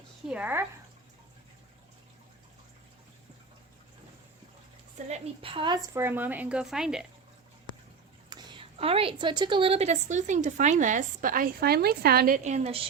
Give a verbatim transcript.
here. So let me pause for a moment and go find it. Alright, so it took a little bit of sleuthing to find this, but I finally found it in the